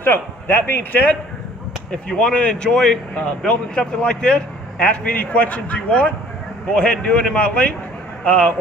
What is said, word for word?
So, that being said, if you want to enjoy uh, building something like this, ask me any questions you want. Go ahead and do it in my link. Uh,